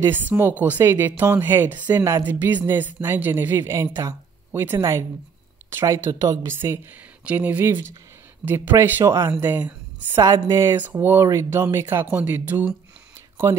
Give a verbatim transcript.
dey smoke or say e dey turn head, say na the business na Genevieve enter. Wetin I try to talk be say Genevieve, the pressure and the sadness, worry don make her come dey do